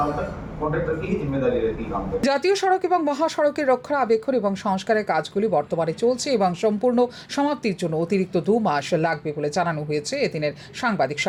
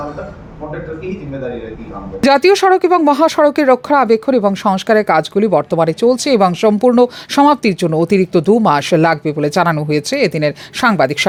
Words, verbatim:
জাতীয় সড়ক এবং মহাসড়কের রক্ষণাবেক্ষণ এবং সংস্কারের কাজগুলি বর্তমানে চলছে এবং সম্পূর্ণ সমাপ্তির জন্য অতিরিক্ত দু মাস লাগবে বলে জানানো হয়েছে এদিনের সাংবাদিক